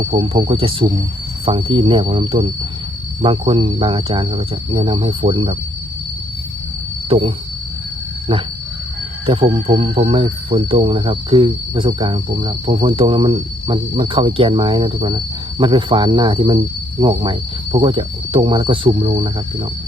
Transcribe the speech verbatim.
ผมผมก็จะซุ่มฟังที่แนวของลำต้นบางคนบางอาจารย์เขาก็จะแนะนำให้ฝนแบบตรงนะแต่ผมผมผมไม่ฝนตรงนะครับคือประสบการณ์ของผมแล้วผมฝนตรงแล้วมันมันมันเข้าไปแกนไม้นะทุกคนนะมันไปฝานหน้าที่มันงอกใหม่ผมก็จะตรงมาแล้วก็ซุ่มลงนะครับพี่น้อง